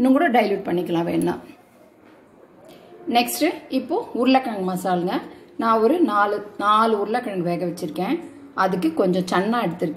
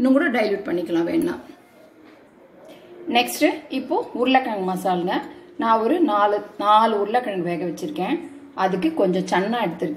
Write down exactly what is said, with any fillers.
இன்னும் கூட டைல்யூட் பண்ணிக்கலாம் வேணா. நெக்ஸ்ட் இப்போ உருளைக்கிழங்கு மசாலாங்க. நான் ஒரு நாலு நாலு உருளைக்கிழங்கு வேக வச்சிருக்கேன். அதுக்கு கொஞ்சம் சன்னா எடுத்துருக்கேன்.